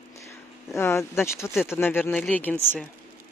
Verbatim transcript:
Значит, вот это, наверное, леггинсы